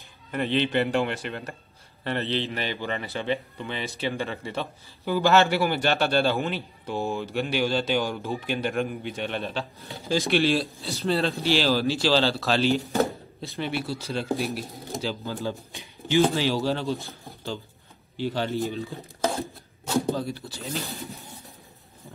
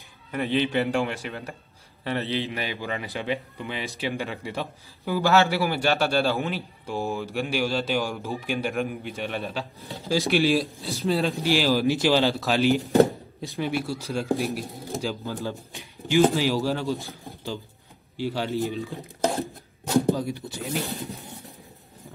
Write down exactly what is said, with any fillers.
है ना, यही पहनता हूँ वैसे पहनता है ना, यही नए पुराने सब है, तो मैं इसके अंदर रख देता हूँ, क्योंकि बाहर देखो मैं जाता ज़्यादा हूँ नहीं, तो गंदे हो जाते हैं और धूप के अंदर रंग भी चला जाता, तो इसके लिए इसमें रख दिए। और नीचे वाला तो खाली है, इसमें भी कुछ रख देंगे जब मतलब यूज़ नहीं होगा ना कुछ, तब ये खाली है बिल्कुल, बाकी तो कुछ है नहीं।